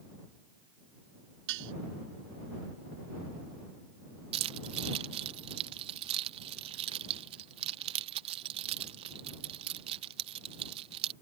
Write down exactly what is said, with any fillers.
(no speech)